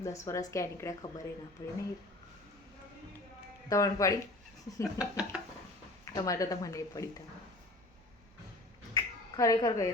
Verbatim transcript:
દસ વર્ષ ક્યાં નીકળ્યા ખબર ના પડી નહીં. તમને પડી? તમારે તો મને પડી. ખરેખર કઈ